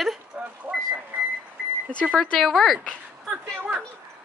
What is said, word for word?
Uh, of course I am. It's your first day of work. First day of work.